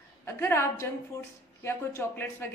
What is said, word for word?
अगर आप junk foods या कोई चॉकलेट्स वगैरह